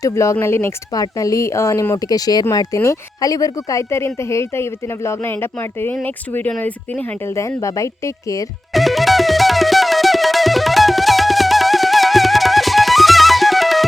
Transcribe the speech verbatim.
Next ವ್ಲಾಗ್ನಲ್ಲಿ next ಪಾರ್ಟ್ನಲ್ಲಿ ನಿಮ್ಮೊಟ್ಟಿಗೆ share ಮಾಡ್ತೀನಿ. ಅಲ್ಲಿವರೆಗೂ ಕಾಯ್ತಾರೆ ಅಂತ ಹೇಳ್ತಾ ಇವತ್ತಿನ ವ್ಲಾಗ್ನ ಎಂಡಪ್ ಮಾಡ್ತಾಯಿದ್ದೀನಿ. ನೆಕ್ಸ್ಟ್ ವೀಡಿಯೋನಲ್ಲಿ ಸಿಗ್ತೀನಿ. Until then bye bye, take care.